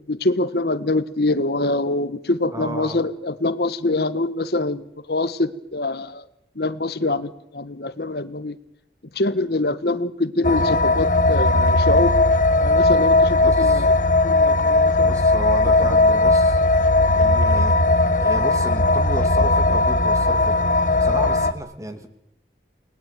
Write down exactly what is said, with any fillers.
بتشوف افلام اجنبي كتير و- وبتشوف افلام اه. مصر، افلام مصري هنقول مثلا متوسط آه، افلام مصري عن عن الافلام الاجنبي. انت شايف ان الافلام ممكن تنقل ثقافات آه، شعوب؟ يعني مثلا لو انت شفت بص فيلم فيلم اجنبي مثلا بص هو انا ثقافه فعلا تانية. بص ال... هي بص، ال- دول بيوصلوا فكره ودول بيوصلوا فكره بصراحه. بس احنا في يعني